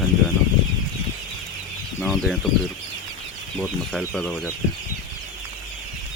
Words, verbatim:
जो है ना ना दें तो फिर बहुत मसाइल पैदा हो जाते हैं।